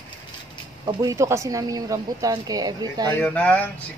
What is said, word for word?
Paborito kasi namin yung rambutan, kaya every time... Tayo ng